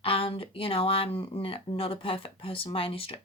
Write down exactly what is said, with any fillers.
And, you know, I'm n- not a perfect person by any stretch